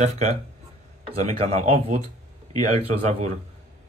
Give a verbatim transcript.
Zamykam nam obwód i elektrozawór